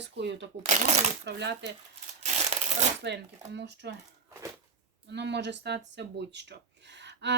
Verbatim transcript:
обов'язково таку погоду відправляти рослинки, тому що воно може статися будь-що.